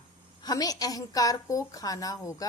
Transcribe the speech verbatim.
हमें अहंकार को खाना होगा।